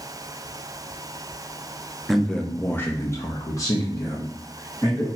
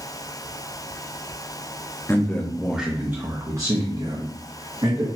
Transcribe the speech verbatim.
And then Washington's heart would sink again, and